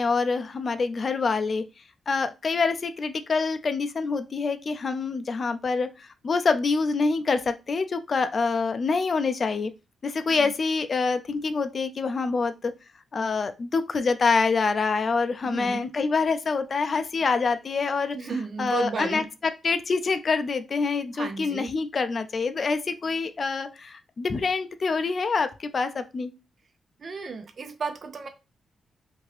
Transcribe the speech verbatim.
और हमारे घर वाले अ, कई बार ऐसी क्रिटिकल कंडीशन होती है कि हम जहाँ पर वो शब्द यूज़ नहीं कर सकते जो क अ, नहीं होने चाहिए। जैसे कोई हुँ, ऐसी अ, थिंकिंग होती है कि वहाँ बहुत अ, दुःख जताया जा रहा है और हुँ। हमें कई बार ऐसा होता है हँसी आ जाती है और अ, बहुत बारी। अनएक्सपेक्टेड चीज़ें कर देते हैं जो हाँ कि जी। नहीं करना चाहिए। तो ऐसी कोई अ, डिफरेंट थ्योरी है आपके पास अपनी? हुँ, इस बात को तो मैं